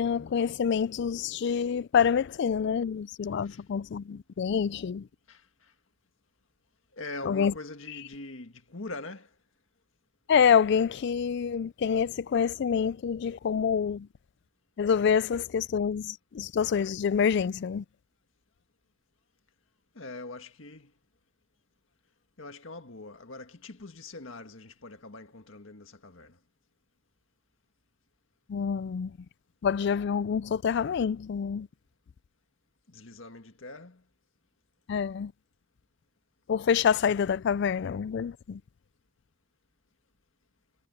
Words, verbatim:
conhecimentos de paramedicina, né? Sei lá, se aconteceu um acidente, É alguma alguém, coisa de, de, de cura, né? é, alguém que tem esse conhecimento de como resolver essas questões, situações de emergência, né? É, eu acho que eu acho que é uma boa. Agora, que tipos de cenários a gente pode acabar encontrando dentro dessa caverna? Hum, pode haver algum soterramento, né? Deslizamento de terra? É. Ou fechar a saída da caverna, vamos ver assim.